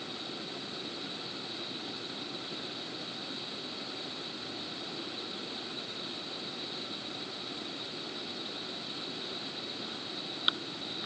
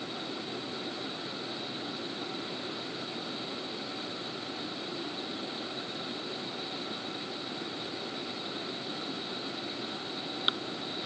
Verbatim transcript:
(no speech)